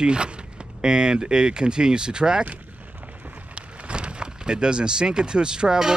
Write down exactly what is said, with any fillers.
and it continues to track. It doesn't sink into its travel.